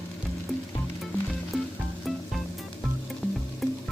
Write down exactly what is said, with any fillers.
(no speech)